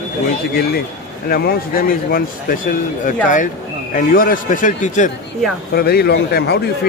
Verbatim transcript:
going to Gilli. And amongst them is one special uh, yeah. child. And you are a special teacher yeah. for a very long time. How do you feel?